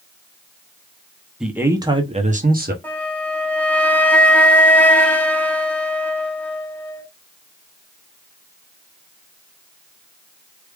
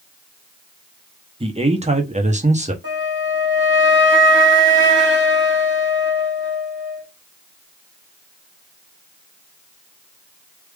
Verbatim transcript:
The A-type Edison cell.